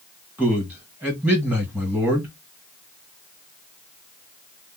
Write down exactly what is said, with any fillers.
Good. At midnight, my lord.